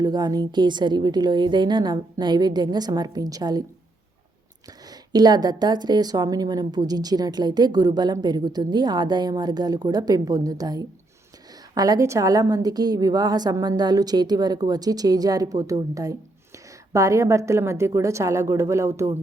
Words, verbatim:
కానీ కేసరి వీటిలో ఏదైనా నైవేద్యంగా సమర్పించాలి. ఇలా దత్తాత్రేయ స్వామిని మనం పూజించినట్లయితే గురుబలం పెరుగుతుంది, ఆదాయ మార్గాలు కూడా పెంపొందుతాయి. అలాగే చాలామందికి వివాహ సంబంధాలు చేతి వరకు వచ్చి చేజారిపోతూ ఉంటాయి. భార్యాభర్తల మధ్య కూడా చాలా గొడవలు అవుతూ ఉంటాయి.